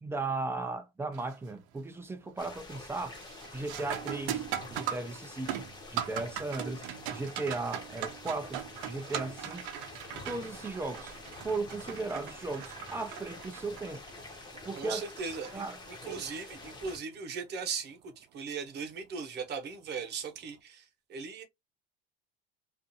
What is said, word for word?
da, da máquina. Porque se você for parar para pensar, G T A três, G T A Vice City, G T A San Andreas, G T A quatro, G T A cinco, todos esses jogos foram considerados jogos à frente do seu tempo. Porque com certeza. A... Inclusive, inclusive o G T A cinco, tipo, ele é de dois mil e doze, já tá bem velho, só que ele